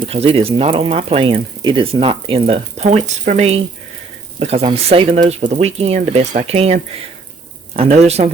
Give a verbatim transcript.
because it is not on my plan. It is not in the points for me because I'm saving those for the weekend the best I can. I know there's some